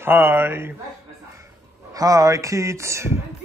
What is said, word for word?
Hi. Hi, kids.